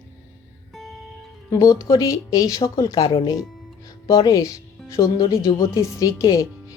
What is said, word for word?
বোধ করি এই সকল কারণেই পরেশ সুন্দরী যুবতী স্ত্রীকে